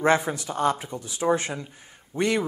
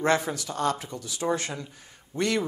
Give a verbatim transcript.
reference to optical distortion, we